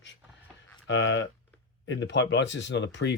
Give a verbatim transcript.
uh, in the pipeline. So it's another pre